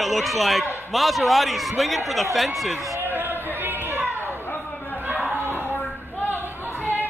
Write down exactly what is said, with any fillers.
It looks like Maserati swinging for the fences.